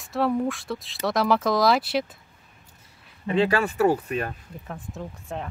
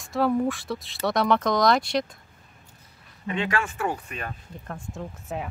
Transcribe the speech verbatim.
Муж тут что-то маклачит. Реконструкция. Реконструкция.